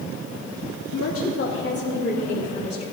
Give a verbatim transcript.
Merchant felt handsomely repaid for Mister